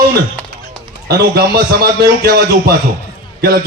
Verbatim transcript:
અને હું ગામમાં સમાજમાં એવું કહેવા જઉં પાછો કે